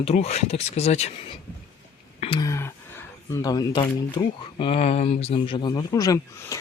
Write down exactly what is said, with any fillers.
Друг, так сказати, давній друг, ми з ним вже давно дружимо.